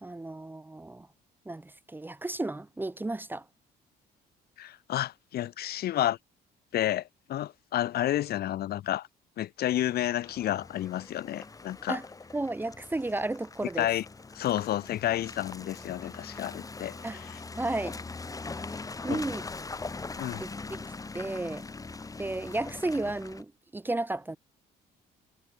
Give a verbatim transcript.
あのーなんですっけ、屋久島に行きました。あ、屋久島って、んあ、あれですよね。あの、なんか、めっちゃ有名な木がありますよね。なんか、あ、そう、屋久杉があるところです。世界、そうそう、世界遺産ですよね。確かあれって。あ、はい。あの、見え、にうん。行ってきて、で、屋久杉は行けなかった。